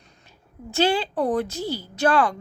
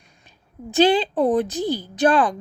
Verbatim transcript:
J O G, jog.